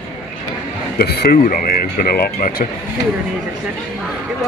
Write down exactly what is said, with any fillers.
The food on here has been a lot better. Food on here is exceptional.